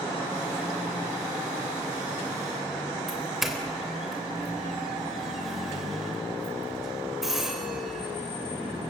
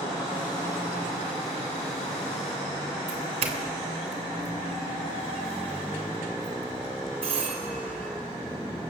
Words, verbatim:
(no speech)